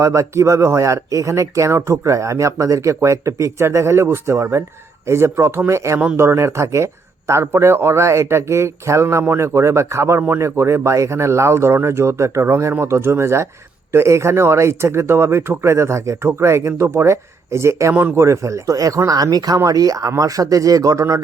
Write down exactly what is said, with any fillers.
হয় বা কিভাবে হয় আর এখানে কেন ঠুকরায় আমি আপনাদেরকে কয়েকটা পিকচার দেখাইলে বুঝতে পারবেন। এই যে প্রথমে এমন ধরনের থাকে, তারপরে ওরা এটাকে খেলনা মনে করে বা খাবার মনে করে বা এখানে লাল ধরনের যেহেতু একটা রঙের মতো জমে যায়, তো এখানে ওরা ইচ্ছাকৃতভাবেই ঠুকরাইতে থাকে। ঠুকরায় কিন্তু পরে এই যে এমন করে ফেলে। তো এখন আমি খামারি, আমার সাথে যে ঘটনাটা